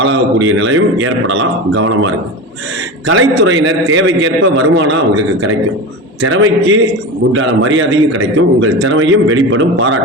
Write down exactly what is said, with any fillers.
ஆளாகக்கூடிய நிலையும் ஏற்படலாம், கவனமாக இருக்குது. கலைத்துறையினர் தேவைக்கேற்ப வருமானம் அவங்களுக்கு கிடைக்கும், திறமைக்கு உண்டான மரியாதையும் கிடைக்கும், உங்கள் திறமையும் வெளிப்படும், பாராட்டு